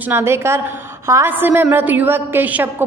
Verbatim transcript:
सूचना देकर हादसे में मृत युवक के शव को